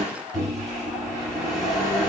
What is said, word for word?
(no speech)